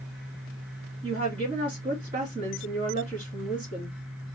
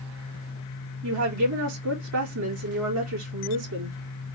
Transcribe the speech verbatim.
You have given us good specimens in your letters from Lisbon.